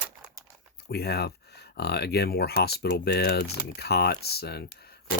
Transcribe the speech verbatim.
We have, uh, again, more hospital beds and cots, and we're